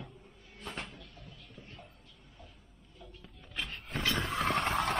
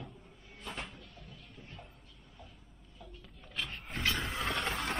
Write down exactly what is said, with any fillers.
(no speech)